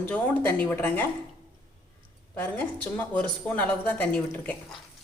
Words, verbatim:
கொஞ்சோண்டு தண்ணி விட்டுறேங்க. பாருங்கள், சும்மா ஒரு ஸ்பூன் அளவுக்கு தான் தண்ணி விட்டுருக்கேன்.